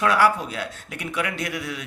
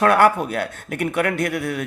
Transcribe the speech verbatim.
थोड़ा ऑफ हो गया है, लेकिन करंट धीरे धीरे